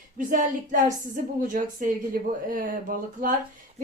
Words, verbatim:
Güzellikler sizi bulacak sevgili bu, e, balıklar.